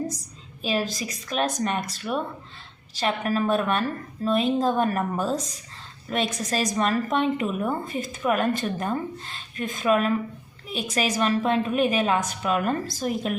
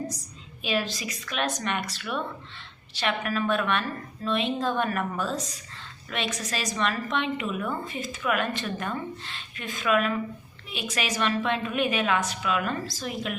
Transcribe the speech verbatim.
Sixth class మ్యాథ్స్లో chapter number one knowing our నంబర్స్లో exercise one point టూలో fifth problem చూద్దాం. Fifth problem exercise one point టూలో ఇదే last problem. So ఇక్కడ